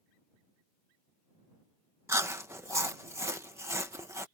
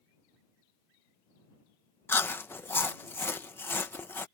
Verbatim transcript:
(no speech)